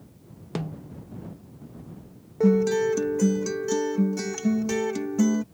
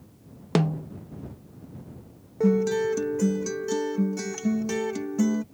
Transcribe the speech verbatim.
(no speech)